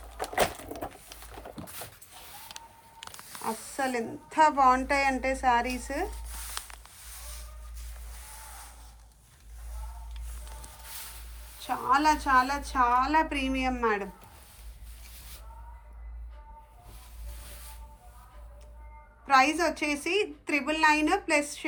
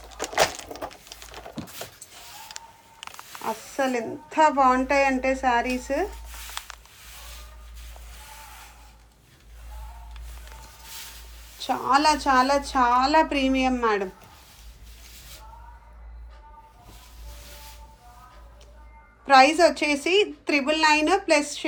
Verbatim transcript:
అస్సలు ఎంత బాగుంటాయి అంటే శారీస్. చాలా చాలా చాలా ప్రీమియం మేడం. ప్రైస్ వచ్చేసి త్రిబుల్ నైన్ ప్లస్